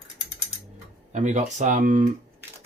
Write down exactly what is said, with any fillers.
Then we got some